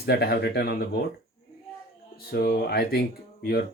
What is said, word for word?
that I have written on the board. So I think your